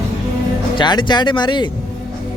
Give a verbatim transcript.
ചാടി ചാടി മറി.